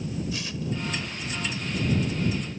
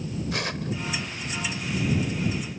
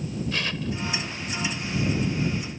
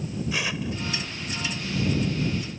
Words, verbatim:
(no speech)